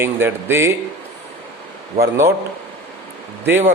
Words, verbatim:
that they were not, they were